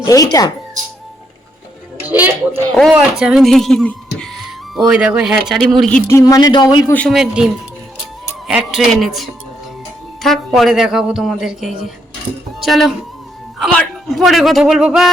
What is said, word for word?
এইটা ও আচ্ছা আমি দেখিনি। ওই দেখো হ্যাচারি মুরগির ডিম মানে ডবল কুসুমের ডিম এক ট্রে এনেছে। থাক পরে দেখাবো তোমাদেরকে। এই যে চলো আবার পরে কথা বলবো। বা